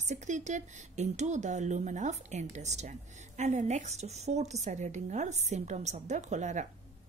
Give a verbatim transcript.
secreted into the lumen of intestine. And the next fourth set heading are symptoms of the cholera.